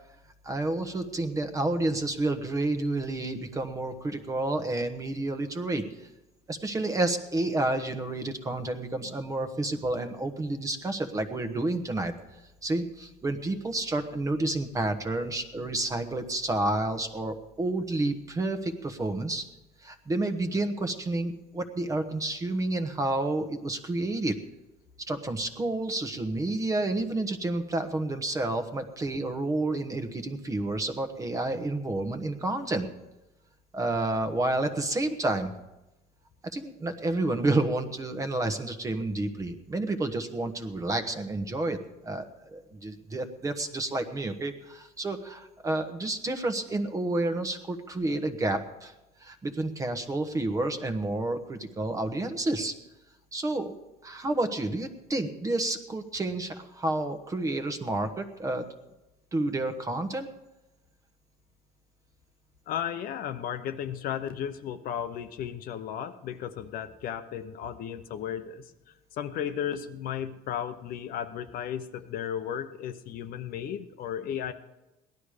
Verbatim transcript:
I also think that audiences will gradually become more critical and media literate, especially as A I generated content becomes uh, more visible and openly discussed, like we're doing tonight. See, when people start noticing patterns, recycled styles, or oddly perfect performance, they may begin questioning what they are consuming and how it was created. Start from schools, social media, and even entertainment platforms themselves might play a role in educating viewers about A I involvement in content. Uh, while at the same time, I think not everyone will want to analyze entertainment deeply. Many people just want to relax and enjoy it. Uh, ju- that, that's just like me, okay? So uh, this difference in awareness could create a gap between casual viewers and more critical audiences. So, how about you? Do you think this could change how creators market uh, to their content? Uh, yeah, marketing strategies will probably change a lot because of that gap in audience awareness. Some creators might proudly advertise that their work is human made or A I